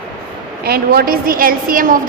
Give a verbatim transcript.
And what is the L C M of